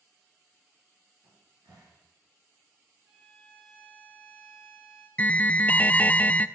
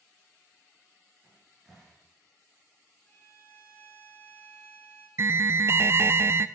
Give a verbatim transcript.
(no speech)